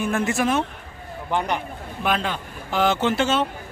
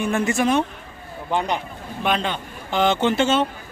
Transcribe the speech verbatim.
नंदीचं नाव बांडा बांडा कोणतं गाव